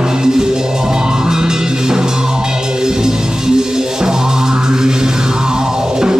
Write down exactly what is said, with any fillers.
(no speech)